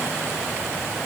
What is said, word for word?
(no speech)